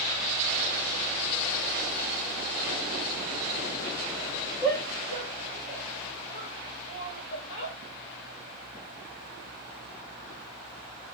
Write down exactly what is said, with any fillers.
(no speech)